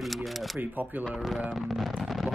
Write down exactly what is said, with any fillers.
pretty uh, pretty popular um,